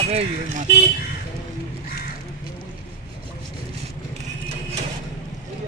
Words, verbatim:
Very much.